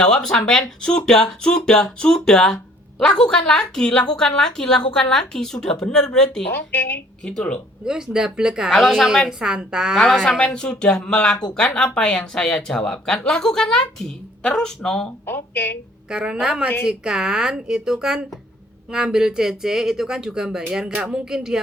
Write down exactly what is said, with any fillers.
Jawab sampean, sudah, sudah, sudah. Lakukan lagi, lakukan lagi, lakukan lagi. Sudah benar berarti. Oke. Okay. Gitu loh. Terus ndablek ae. Kalau sampean santai. Kalau sampean sudah melakukan apa yang saya jawabkan, lakukan lagi. Terus no. Oke. Okay. Karena okay. majikan itu kan ngambil C C itu kan juga bayar. Nggak mungkin dia